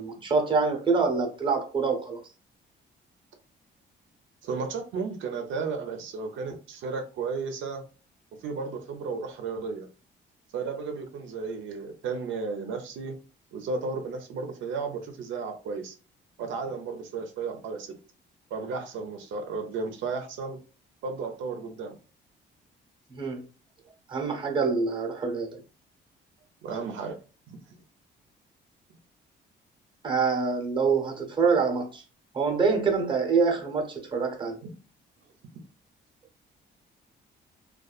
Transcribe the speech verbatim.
ماتشات يعني وكده ولا بتلعب كورة وخلاص؟ في ماتشات ممكن اتابع، بس لو كانت فرق كويسة وفي برضه خبرة وروح رياضية، فده بقى بيكون زي تنمية لنفسي، وازاي اطور بنفسي برضه في اللعب، واشوف ازاي العب كويس، واتعلم برضه شوية شوية على ست، وابقى احسن مستوى، ابقى مستواي احسن، وابدا اتطور قدام. مم. أهم حاجة الروح الرياضية. اهم حاجة. آه لو هتتفرج على ماتش، هو مبدئيا كده انت ايه اخر ماتش اتفرجت عليه؟